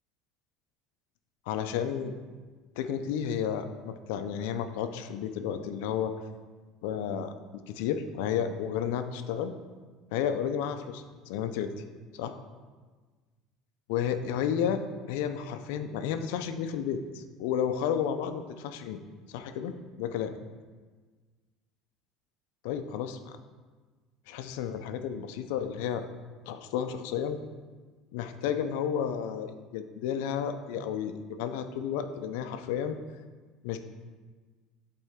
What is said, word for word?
علشان تكنيكلي هي ما بتاع يعني هي ما بتقعدش في البيت الوقت اللي هو آه، كتير، فهي وغير انها بتشتغل فهي اوريدي معاها فلوس زي ما انت قلتي صح. وهي هي حرفيا ما هي ما بتدفعش جنيه في البيت، ولو خرجوا مع بعض ما بتدفعش جنيه، صح كده؟ ده كلامي. طيب خلاص، ما مش حاسس ان الحاجات البسيطة اللي هي تخصها شخصيا محتاجة ان هو يديلها او يجيبها لها طول الوقت، لان هي حرفيا مش